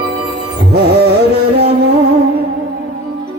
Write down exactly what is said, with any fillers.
Hare Ram